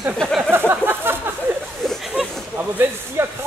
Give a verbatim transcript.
Aber wenn es dir